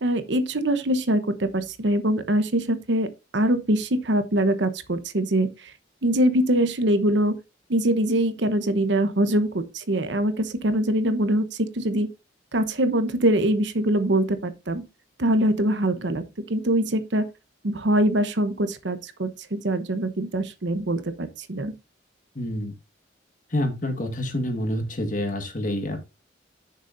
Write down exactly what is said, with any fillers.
আ এর জন্য আসলে শেয়ার করতে পারছি না এবং আ সেই সাথে আরো বেশি খারাপ লাগা কাজ করছে যে নিজের ভিতরে আসলে এগুলো নিজে, নিজেই কেন জানি না হজম করছি। আমার কাছে কেন জানি না মনে হচ্ছে একটু যদি কাছের বন্ধুদের এই বিষয়গুলো বলতে পারতাম, তাহলে হয়তোবা হালকা লাগতো। কিন্তু ওই যে একটা ভয় বা সংকোচ কাজ করছে যার জন্য কিন্তু আসলে বলতে পারছি না। হুম। হ্যাঁ, আপনার কথা শুনে মনে হচ্ছে যে আসলেই আ